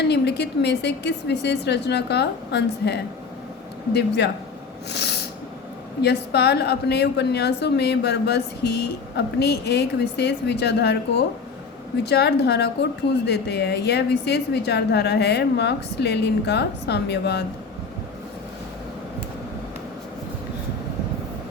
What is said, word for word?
निम्नलिखित में से किस विशेष रचना का अंश है? दिव्या। यशपाल अपने उपन्यासों में बरबस ही अपनी एक विशेष विचारधारा को विचारधारा को ठूस देते हैं। यह विशेष विचारधारा है मार्क्स लेनिन का साम्यवाद।